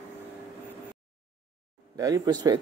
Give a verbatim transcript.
Dari perspektif